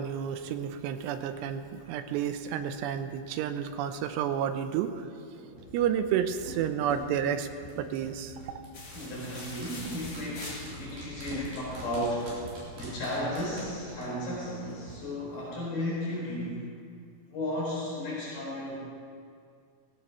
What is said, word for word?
you significant other can at least understand the general concept of what you do, even if it's uh, not their expertise. Definitely, it makes it easier to talk about the challenges and successes. So, after creativity, what's next on your